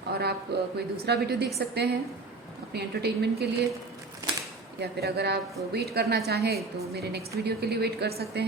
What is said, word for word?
और आप कोई दूसरा वीडियो देख सकते हैं अपने एंटरटेनमेंट के लिए, या फिर अगर आप वेट करना चाहें तो मेरे नेक्स्ट वीडियो के लिए वेट कर सकते हैं।